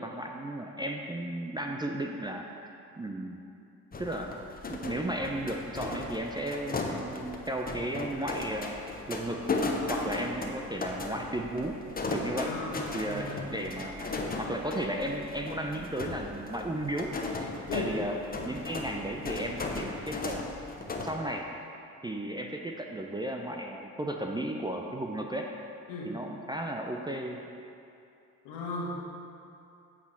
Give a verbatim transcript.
Bà ngoại nhưng mà em cũng đang dự định là, ừm, tức là nếu mà em được chọn ấy thì em sẽ theo cái ngoại, ờ, lồng ngực hoặc là em cũng có thể là ngoại tuyến vú, kiểu như vậy. Thì, ờ, để mà hoặc là có thể là em em cũng đang nghĩ tới là ngoại ung bướu, tại vì, ờ, những cái ngành đấy thì em có thể tiếp cận. Sau này thì em sẽ tiếp cận được với, a, ngoại, à, phẫu thuật thẩm mỹ của cái vùng ngực ấy, thì nó Ừm. cũng khá là ô kê. Ờ.